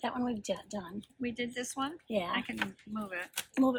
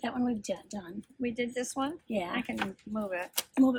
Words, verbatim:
That one we've done. We did this one? Yeah. I can move it. Move it.